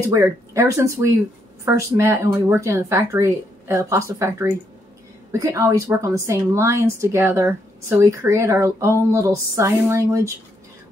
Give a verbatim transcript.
It's weird. Ever since we first met and we worked in a factory, a pasta factory, we couldn't always work on the same lines together. So we created our own little sign language.